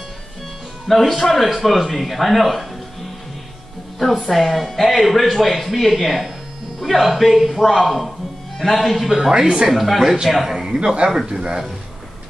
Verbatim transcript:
No, he's trying to expose me again. I know it. Don't say it. Hey, Ridgeway, it's me again. We got a big problem. And I think you better Why are you saying Ridgeway? You don't ever do that.